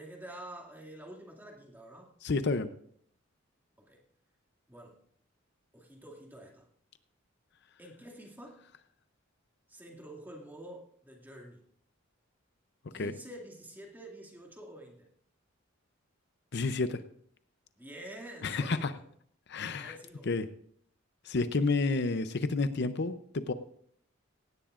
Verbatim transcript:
Es que te da, eh, la última está la quinta, ¿verdad? Sí, está bien. Ok. Bueno, ojito, ojito a esta. ¿En qué FIFA se introdujo el modo de Journey? Ok. quince, diecisiete, dieciocho o veinte. diecisiete. Bien. Ok. Si es que me, si es que tenés tiempo, te puedo